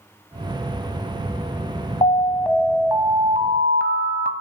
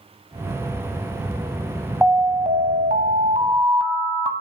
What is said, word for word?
(no speech)